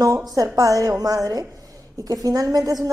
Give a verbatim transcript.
no ser padre o madre, y que finalmente es una